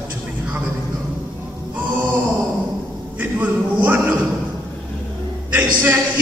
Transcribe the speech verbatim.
to me. Hallelujah. Oh, it was wonderful. They said